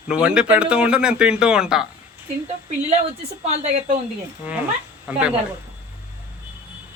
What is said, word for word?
నువ్వు వండి పెడుతూ ఉండు, నేను తింటూ ఉంటా. తింటూ పిల్లిలా వచ్చేసి పాలు తాగేస్తా ఉంది.